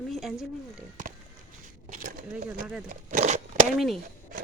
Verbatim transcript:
আমি অ্যাঞ্জেলিনা রে রেগে লাগাই দাও এক মিনিট